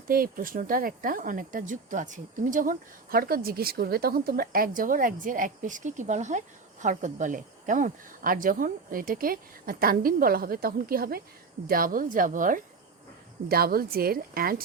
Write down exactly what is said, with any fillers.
তো এই প্রশ্নটার একটা অনেকটা যুক্ত আছে। তুমি যখন হরকত জিজ্ঞেস করবে তখন তোমরা এক জবর এক জের এক পেশকে কি বলা হয়? হরকত বলে, কেমন? আর যখন এটাকে তানবিন বলা হবে তখন কি হবে? ডাবল জবর ডাবল জের অ্যান্ড